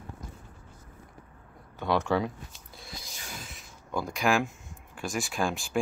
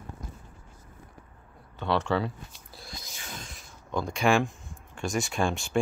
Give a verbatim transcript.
the hard chroming on the cam, because this cam spins.